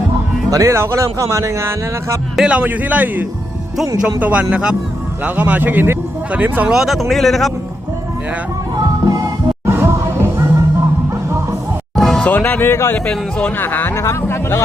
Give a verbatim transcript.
ตอนนี้เราก็เริ่มเข้ามาในงานแล้วนะครับนี่เรามาอยู่ที่ไร่ทุ่งชมตะวันนะครับเราก็มาเช็คอินที่สนิมสองล้อตรงนี้เลยนะครับเนี่ยฮะโซนด้านนี้ก็จะเป็นโซนอาหารนะครับแล้ว